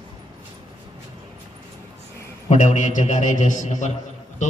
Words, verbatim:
मोठ्या जगारे जस नंबर